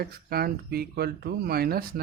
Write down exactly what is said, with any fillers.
x can't be equal to minus nine.